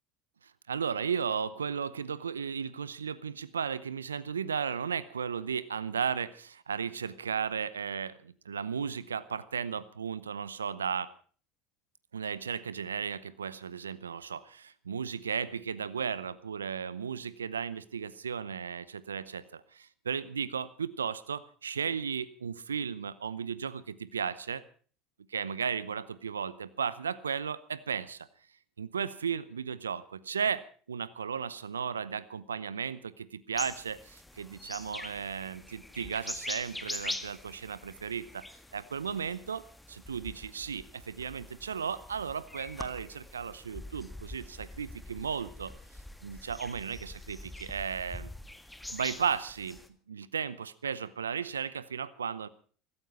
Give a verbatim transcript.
Allora io quello che do co i il consiglio principale che mi sento di dare non è quello di andare a ricercare, ehm, la musica partendo appunto, non so, da una ricerca generica che può essere ad esempio, non lo so, musiche epiche da guerra, oppure musiche da investigazione, eccetera, eccetera. Per dico piuttosto scegli un film o un videogioco che ti piace, che magari hai guardato più volte, parti da quello e pensa: in quel film, videogioco, c'è una colonna sonora di accompagnamento che ti piace, che diciamo, ehm, ti ti gasa sempre della della tua scena preferita? E a quel momento, se tu dici: "Sì, effettivamente ce l'ho", allora puoi andare a ricercarlo su YouTube, così sacrifichi molto, dicia o meglio non è che sacrifichi, ehm, bypassi il tempo speso per la ricerca fino a quando